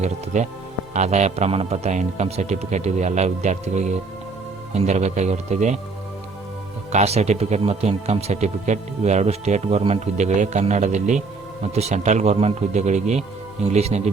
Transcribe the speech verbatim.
ಇರುತ್ತದೆ. ಆದಾಯ ಪ್ರಮಾಣ ಪತ್ರ, ಇನ್ಕಮ್ ಸರ್ಟಿಫಿಕೇಟ್ ಇದು ಎಲ್ಲ ವಿದ್ಯಾರ್ಥಿಗಳಿಗೆ ಹೊಂದಿರಬೇಕಾಗಿರುತ್ತದೆ. ಕಾಸ್ಟ್ ಸರ್ಟಿಫಿಕೇಟ್ ಮತ್ತು ಇನ್ಕಮ್ ಸರ್ಟಿಫಿಕೇಟ್ ಇವೆರಡು ಸ್ಟೇಟ್ ಗೌರ್ಮೆಂಟ್ ಹುದ್ದೆಗಳಿಗೆ ಕನ್ನಡದಲ್ಲಿ ಮತ್ತು ಸೆಂಟ್ರಲ್ ಗೌರ್ಮೆಂಟ್ ಹುದ್ದೆಗಳಿಗೆ ಇಂಗ್ಲೀಷ್ನಲ್ಲಿ